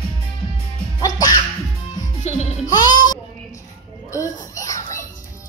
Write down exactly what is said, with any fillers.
What the? Hey!